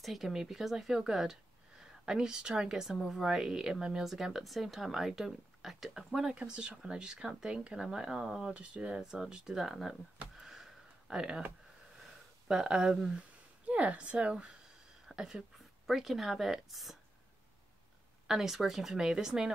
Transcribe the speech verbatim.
taken me because I feel good. I need to try and get some more variety in my meals again, but at the same time I don't, I, when it comes to shopping I just can't think, and I'm like, oh, I'll just do this, I'll just do that, and I'm, I don't know. But um, yeah, so I feel breaking habits, and it's working for me. This may not